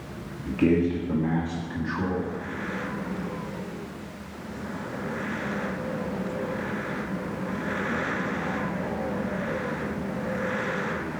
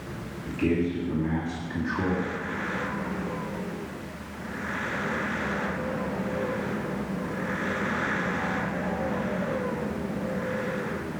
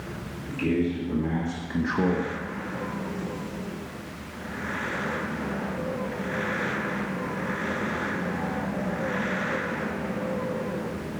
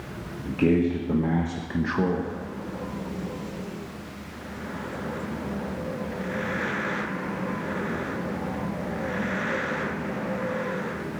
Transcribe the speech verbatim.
Gaze at the mass of control.